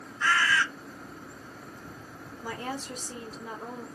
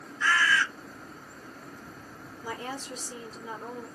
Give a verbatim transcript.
My answer seemed not only